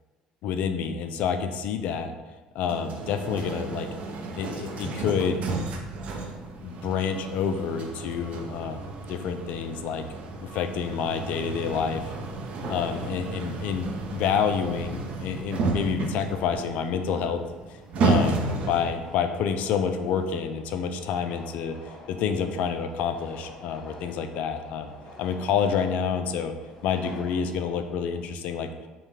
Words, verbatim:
within me, and so I can see that um, definitely gonna like it, it could branch over to uh, different things like affecting my day-to-day life, um, and, and, and valuing and, and maybe even sacrificing my mental health um, by by putting so much work in and so much time into the things I'm trying to accomplish, um, or things like that. Um, I'm in college right now, and so my degree is going to look really interesting. Like